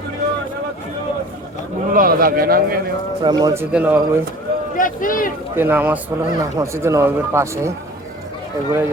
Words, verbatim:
মসজিদে নববী তে নামাজ পড়লাম না, মসজিদে নববীর পাশে এগুলো